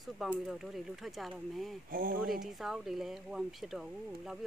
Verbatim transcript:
Su bang mi do do de lu thot ja do me do de di sa auk de le ho am phit do wu la pi